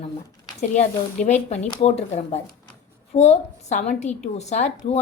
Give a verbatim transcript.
நம்ம சரியா அதை டிவைட் பண்ணி போட்டிருக்கிறோம் பாரு. Four seventy two sir two